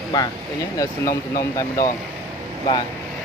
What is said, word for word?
bà cái nhé là sân nông sân nông tại một đòn bà